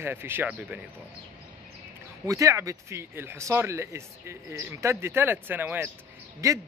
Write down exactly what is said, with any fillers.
في شعب بني طالب، وتعبت في الحصار اللي امتد ثلاث سنوات جد